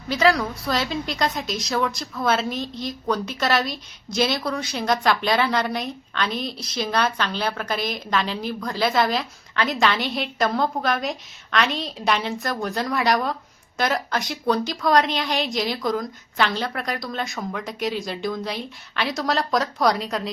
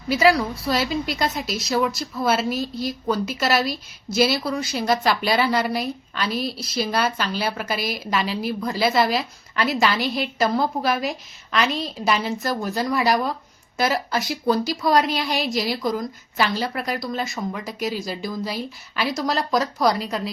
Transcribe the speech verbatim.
मित्रांनो, सोयाबीन पिकासाठी शेवटची फवारणी ही कोणती करावी जेणेकरून शेंगा चापल्या राहणार नाही आणि शेंगा चांगल्या प्रकारे दाण्यांनी भरल्या जाव्या आणि दाणे हे टम्म फुगावे आणि दाण्यांचं वजन वाढावं, तर अशी कोणती फवारणी आहे जेणेकरून चांगल्या प्रकारे तुम्हाला शंभर टक्के रिझल्ट देऊन जाईल आणि तुम्हाला परत फवारणी करण्याची